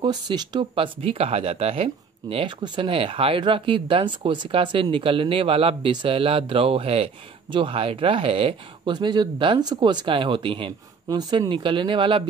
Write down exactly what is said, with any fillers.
को सिस्टोपस भी कहा जाता है। नेक्स्ट क्वेश्चन है, हाइड्रा की दंश कोशिका से निकलने वाला विषैला द्रव है। जो हाइड्रा है उसमें जो दंश कोशिकाएं होती हैं उनसे निकलने वाला